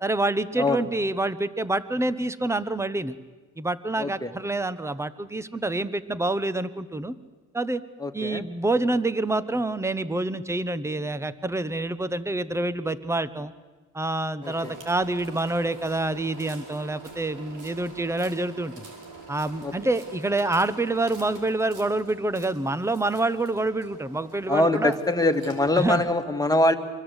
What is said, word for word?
సరే అవును. వాళ్ళిచ్చేటువంటి వాళ్ళు పెట్టే బట్టలు నేను తీసుకోను అనరు మళ్ళీను. ఈ బట్టలు ఓకే. నాకక్కర్లేదు అనరు. ఆ బట్టలు తీసుకుంటారు ఏం పెట్టినా బాగోలేదనుకుంటూను. కాతే ఈ ఓకే. భోజనం దగ్గర మాత్రం నేను ఈ భోజనం చేయనండి. నాకక్కర్లేదు నేనెళ్ళిపోతుంటే ఇద్దరు వెళ్లి బతిమాలటం. ఆహ్, ఓకే. తర్వాత కాదు వీడు మనోడే కదా! అది ఇది అనటం. లేపోతే హ్మ్, ఏదోకటి చేయడం అలాంటివి జరుగుతూ ఉంటుంది. ఆహ్, హ్మ్, ఓకే. అంటే ఇక్కడ ఆడపెళ్లి వారు, మగ పెళ్లి వారు గొడవలు పెట్టుకోవడం కాదు. మనలో మన వాళ్ళు కూడా గొడవ పెట్టుకుంటారు. మగ పెళ్లి వాళ్ళు అవును. కూడా ఖచ్చితంగా జరిగిద్ది. మనలో మనగ మన వాళ్ళు